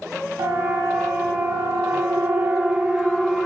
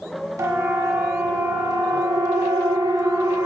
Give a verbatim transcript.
(no speech)